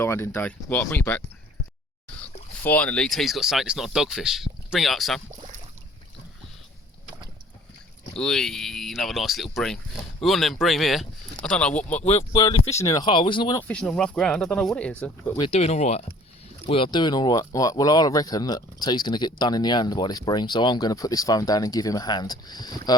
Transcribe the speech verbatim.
Grinding day. Right, bring it back. Finally, T's got something that's not a dogfish. Bring it up, son. Whee, another nice little bream. We're on them bream here. I don't know what, we're, we're only fishing in a hole. We're not fishing on rough ground. I don't know what it is, but we're doing all right. We are doing all right. Right, well, I reckon that T's going to get done in the hand by this bream, so I'm going to put this phone down and give him a hand. Uh,